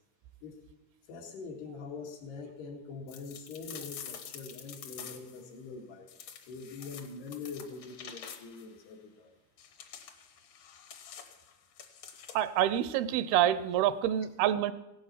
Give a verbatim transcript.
It's fascinating how a snack can combine so many textures and flavor in a single bite, creating a memorable eating experience every time. I, I recently tried Moroccan almond